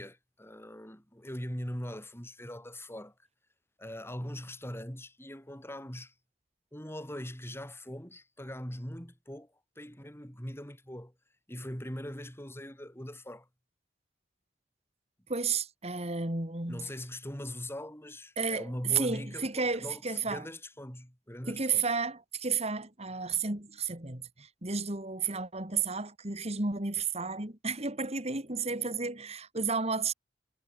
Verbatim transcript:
uh, eu e a minha namorada fomos ver ao da Fork uh, alguns restaurantes e encontramos um ou dois que já fomos, pagámos muito pouco para ir comer comida muito boa. E foi a primeira vez que eu usei o da, o da Fork. Pois, hum, Não sei se costumas usá-lo, mas é eh, uma boa sim, dica porque fiquei, fiquei dão-te fã. grandes descontos. Grandes Fiquei descontos. fã, fiquei fã ah, recent- recentemente, desde o final do ano passado, que fiz o meu aniversário, e a partir daí comecei a fazer, usar o modo